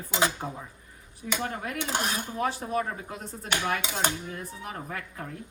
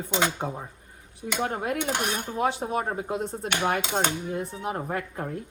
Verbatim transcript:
before you cover. So you got a very little, you have to watch the water because this is a dry curry. This is not a wet curry.